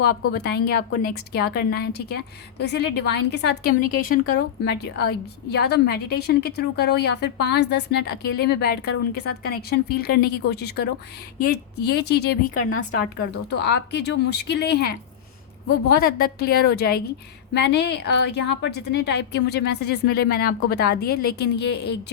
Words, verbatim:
वो आपको बताएंगे आपको नेक्स्ट क्या करना है, ठीक है। तो इसीलिए डिवाइन के साथ कम्युनिकेशन करो, या तो मेडिटेशन के थ्रू करो या फिर पाँच दस मिनट अकेले में बैठकर उनके साथ कनेक्शन फील करने की कोशिश करो। ये ये चीज़ें भी करना स्टार्ट कर दो, तो आपकी जो मुश्किलें हैं वो बहुत हद तक क्लियर हो जाएगी। मैंने यहाँ पर जितने टाइप के मुझे मैसेजेस मिले मैंने आपको बता दिए, लेकिन ये एक